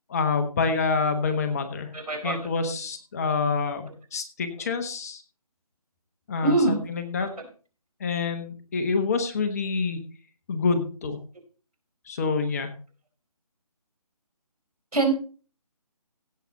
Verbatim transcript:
uh, by uh, by my mother. It was uh, stitches, uh, Mm. something like that, and it, it was really good too. So yeah. Can